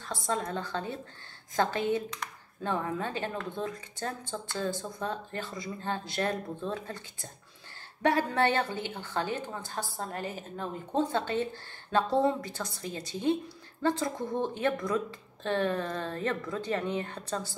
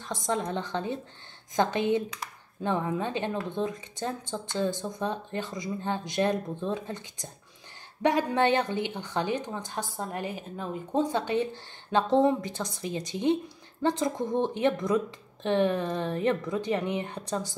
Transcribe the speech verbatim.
تحصل على خليط ثقيل نوعا ما، لأنه بذور الكتان سوف يخرج منها جال بذور الكتان. بعد ما يغلي الخليط ونتحصل عليه أنه يكون ثقيل نقوم بتصفيته، نتركه يبرد يبرد يعني حتى